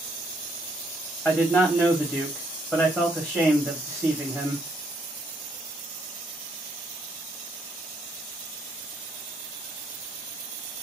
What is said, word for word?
I did not know the Duke, but I felt ashamed of deceiving him.